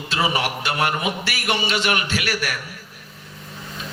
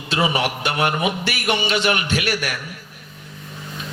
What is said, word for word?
নর্দমার মধ্যেই গঙ্গা জল ঢেলে দেন,